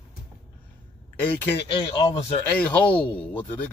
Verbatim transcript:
A K A Officer A-Hole. What the nigga?